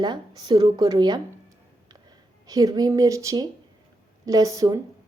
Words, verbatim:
सुरू करूया. हिरवी मिरची, लसूण,